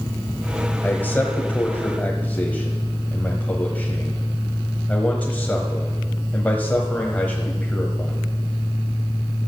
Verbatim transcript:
I accept the torture of accusation and my public shame. I want to suffer, and by suffering I shall be purified.